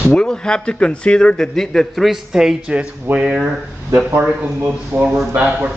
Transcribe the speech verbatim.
we will have to consider the, the three stages where the particle moves forward, backward,